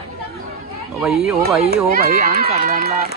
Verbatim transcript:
ओ भाई ओ भाई ओ भाई आम सगळ्यांना